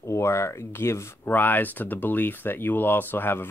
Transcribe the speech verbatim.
or give rise to the belief that you will also have a